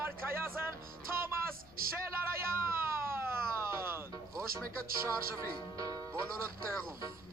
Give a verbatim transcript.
Yazın Thomas Şelarayan. Ոչ մեկը չարժվի, բոլորը տեղում։